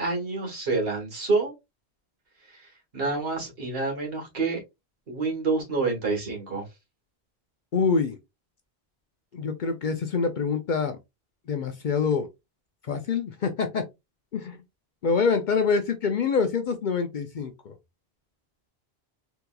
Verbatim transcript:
año se lanzó nada más y nada menos que Windows noventa y cinco? Uy, yo creo que esa es una pregunta demasiado fácil. Me voy a inventar y voy a decir que mil novecientos noventa y cinco.